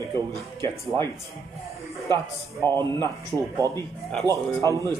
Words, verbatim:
It goes, gets light. That's our natural body clock telling us